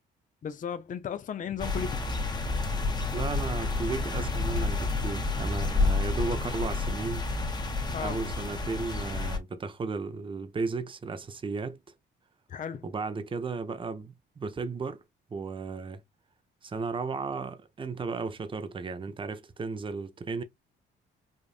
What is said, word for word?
بالظبط. انت اصلا ايه نظام كليتك؟ لا انا كليتي اسهل منك بكتير. انا يا دوبك اربع سنين. اه. اول سنتين آه، بتاخد البيزكس الاساسيات، حلو. وبعد كده بقى بتكبر. وسنة رابعة انت بقى وشطارتك، يعني انت عرفت تنزل تريننج